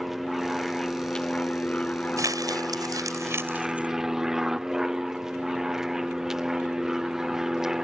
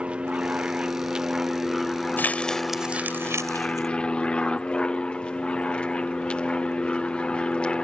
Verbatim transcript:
(no speech)